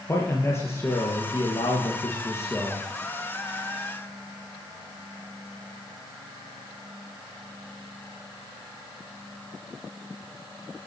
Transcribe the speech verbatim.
Quite unnecessarily, he allowed that this was uh,